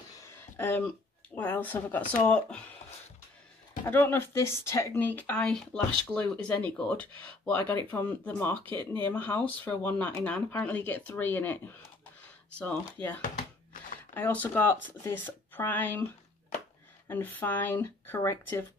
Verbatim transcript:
Um, what else have I got? So I don't know if this Technique eyelash glue is any good, but I got it from the market near my house for one ninety-nine. Apparently you get three in it. So yeah. I also got this Prime and Fine Corrective